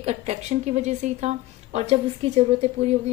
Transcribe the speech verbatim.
एक अट्रैक्शन की वजह से ही था, और जब उसकी जरूरतें पूरी हो गई